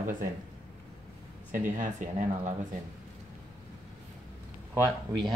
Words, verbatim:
เปอร์เซ็นต์เส้นที่ห้าเสียแน่นอนร้อยเปอร์เซ็นต์เพราะ วี